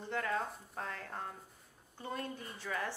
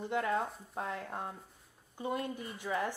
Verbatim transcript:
We got out by um, gluing the dress